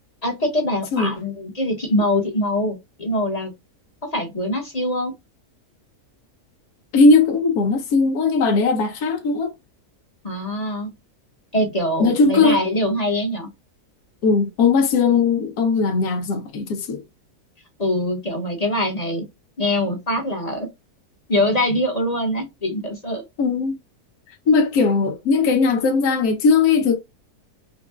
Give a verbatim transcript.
À, thế cái bài Gì? bản cái gì thị màu thị màu thị màu là có phải với mát siêu không? Hình như cũng không có mắt xinh nữa nhưng mà đấy là bài khác nữa. À, em Nói kiểu chung mấy bài cứ ấy đều hay ấy nhở. ừ, ông bác siêu ông, ông làm nhạc giỏi thật sự. Ừ, kiểu mấy cái bài này nghe một phát là nhớ giai điệu luôn đấy, đỉnh thật sự. Ừ. Nhưng mà kiểu những cái nhạc dân gian ngày trước ấy thực